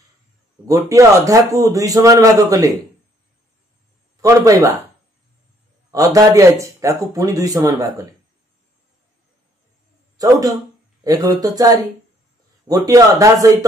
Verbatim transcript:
गोटे अधा को दुई समान भाग कले कौन पाइबा अधा दिया पुणी दुई समान भाग कले चौठ एक व्यक्त चारि गोटे अधा सहित